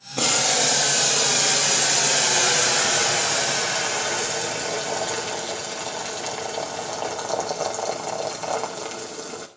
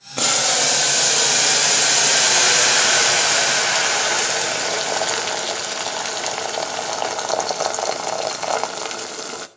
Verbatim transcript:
(no speech)